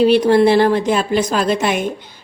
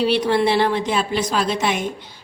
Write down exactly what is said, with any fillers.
With वंदनामध्ये आपलं स्वागत आहे.